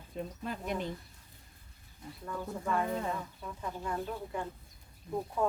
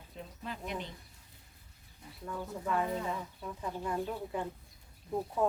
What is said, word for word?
สวยมากๆยานิงเราสบายเลยแล้วเราทำงานร่วมกันถูกคอ